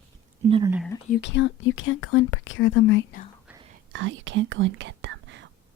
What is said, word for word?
No, no, no, no, no. You can't. You can't go and procure them right now. Uh, you can't go and get them.